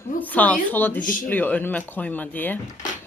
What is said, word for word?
sağa sola didikliyor önüme koyma diye.